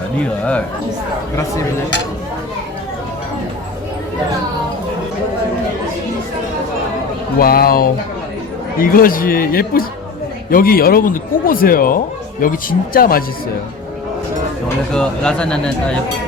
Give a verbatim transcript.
리얼. 그렇습니다. 와우. 이것이 예쁘지. 여기 여러분들 꼭 오세요. 여기 진짜 맛있어요. 有那个拉萨南南大